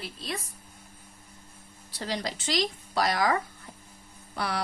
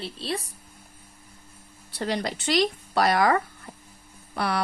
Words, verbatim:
it is seven by three pi r uh,